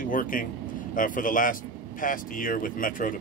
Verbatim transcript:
Working uh, for the last past year with Metro